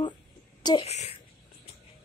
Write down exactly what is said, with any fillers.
dish.